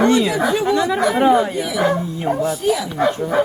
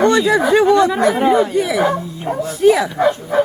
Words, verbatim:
Ходять животні, людей. Всіх.